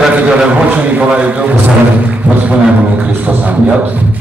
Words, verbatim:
Dlatego Reboczu Nikolaju, to Gospodine Hristos sam